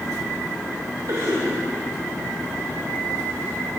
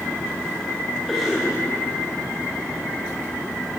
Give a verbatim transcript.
(no speech)